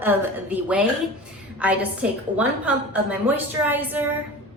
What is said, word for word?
of the way. I just take one pump of my moisturizer,